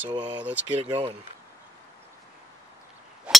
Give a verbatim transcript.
So uh, let's get it going.